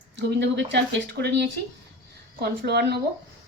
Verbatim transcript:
গোবিন্দভোগের চাল পেস্ট করে নিয়েছি, কর্নফ্লাওয়ার নেবো